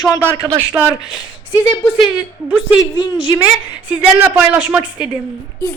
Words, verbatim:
Şu anda arkadaşlar size bu se bu sevincimi sizlerle paylaşmak istedim. İzle